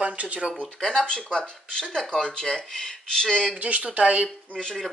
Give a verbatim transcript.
kończyć robótkę, na przykład przy dekolcie, czy gdzieś tutaj, jeżeli